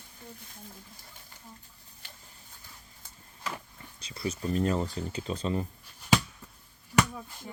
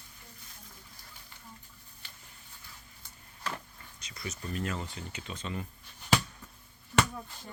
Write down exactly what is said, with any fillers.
Чи щось помінялося, Нікітос, а ну?